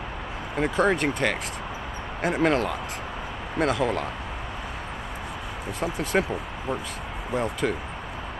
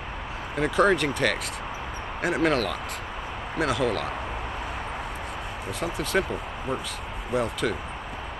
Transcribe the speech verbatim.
an encouraging text, and it meant a lot. It meant a whole lot. And something simple works well too.